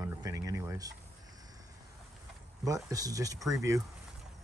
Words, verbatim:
underpinning anyways. But this is just a preview.